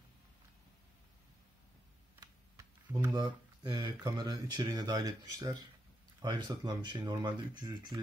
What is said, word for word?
Bunu da e, kamera içeriğine dahil etmişler. Ayrı satılan bir şey. Normalde üç yüz üç yüz